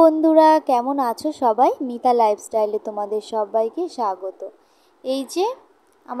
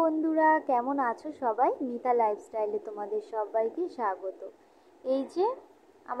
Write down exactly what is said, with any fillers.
বন্ধুরা কেমন আছো সবাই? মিতা লাইফস্টাইলে তোমাদের সবাইকে স্বাগত। এই যে